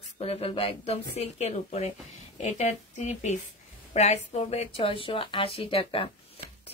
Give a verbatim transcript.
করে ফেলবো একদম সিল্কের উপরে। এটা থ্রি পিস, প্রাইস পড়বে ছয়শো আশি টাকা।